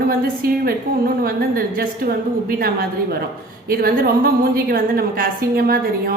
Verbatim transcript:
வந்து சீழ்வெடுக்கும், இன்னொன்று வந்து இந்த ஜஸ்ட் வந்து உப்பினா மாதிரி வரும். இது வந்து ரொம்ப மூஞ்சிக்கு வந்து நமக்கு அசிங்கமாக தெரியும்.